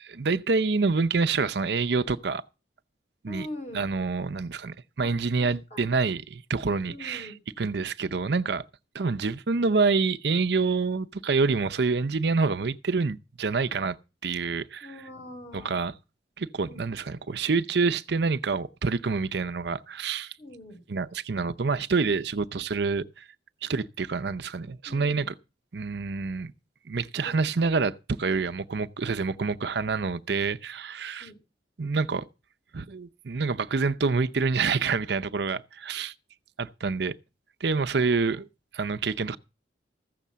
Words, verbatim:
大体の文系の人がその営業とかうに、あん。の、なんですかね、まあ、エンジニアでないところにうん。行くんですけど、なんか、多分自分の場合、営業とかよりもそういうエンジニアの方が向いてるんじゃないかなっていうああ。のが、結構、なんですかね、こう、集中して何かを取り組むみたいなのがうん。好きな、好きなのと、まあ、一人で仕事する、一人っていうか、なんですかね、そんなになんか、うーん、めっちゃ話しながらとかよりは黙々、先生黙々派なので、うん。なんか、なんか漠然と向いてるんじゃないかなみたいなところがあったんで、で、まあそういう、あの、経験とか